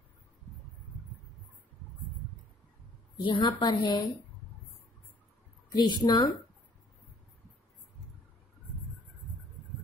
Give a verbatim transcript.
यहाँ पर है कृष्णा,